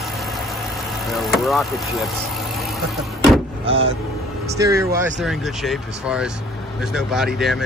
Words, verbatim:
They're rocket ships. uh, exterior wise, they're in good shape as far as there's no body damage.